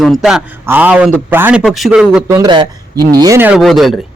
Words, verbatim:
ಅಂತ ಆ ಒಂದು ಪ್ರಾಣಿ ಪಕ್ಷಿಗಳು ಗೊತ್ತು ಅಂದ್ರೆ ಇನ್ನೇನು ಹೇಳ್ಬೋದು ಹೇಳ್ರಿ.